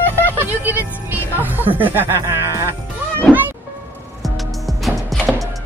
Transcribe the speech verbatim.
Can you give it to me, Mom?